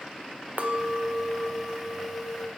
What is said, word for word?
(no speech)